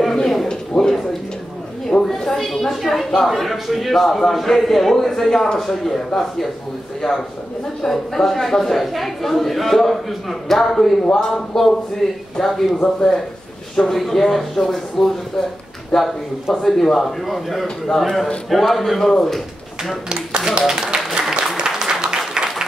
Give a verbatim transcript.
Вулиця є. Вулиця є. Так, якщо є, так, так, є, є. Вулиця Яроша є. У нас є вулиця Яроша. Дякуємо вам, хлопці. Дякуємо за те, що ви є, що ви служите. Дякую. Спасибі вам. Бувайте здорові.